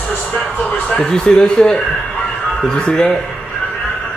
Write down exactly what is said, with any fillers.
Did you see this shit? Did you see that?